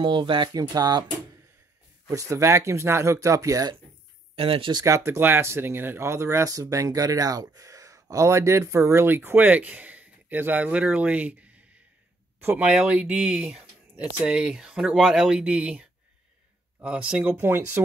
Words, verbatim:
vacuum top, which the vacuum's not hooked up yet, and it's just got the glass sitting in it. All the rest have been gutted out. All I did for really quick is I literally put my L E D, it's a one hundred watt L E D, uh, single point source.